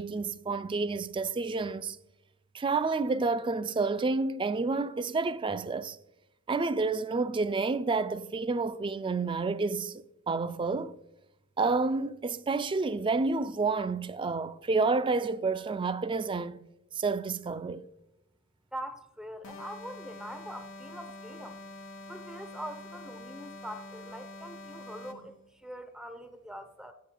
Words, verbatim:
making spontaneous decisions, traveling without consulting anyone is very priceless. I mean, there is no denying that the freedom of being unmarried is powerful, um, especially when you want uh, prioritize your personal happiness and self-discovery. That's fair, and I won't deny the appeal of freedom. But there is also the loneliness factor. Life can feel hollow if shared only with yourself.